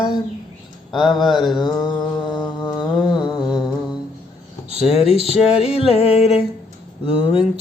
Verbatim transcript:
আমার Shady, shady lady, looming